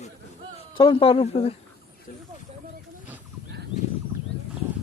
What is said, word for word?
চলেন পাহাড়ের উপরে।